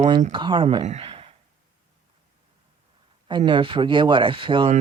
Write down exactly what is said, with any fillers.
in Carmen. I never forget what I feel in